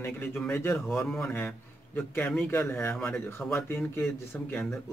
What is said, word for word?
के लिए जो मेजर हार्मोन है, जो केमिकल है हमारे ख़वातीन के जिस्म के अंदर,